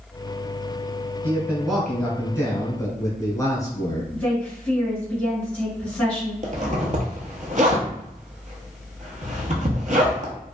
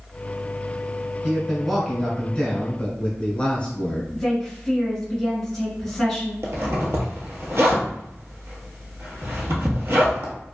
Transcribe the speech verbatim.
He had been walking up and down, but with the last word, vague fears began to take possession.